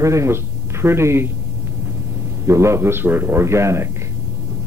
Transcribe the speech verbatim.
Everything was pretty, you'll love this word, organic.